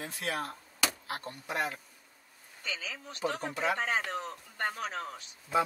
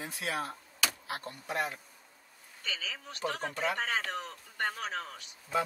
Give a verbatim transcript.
tendencia a comprar. Tenemos por todo comprar. Preparado. Vámonos.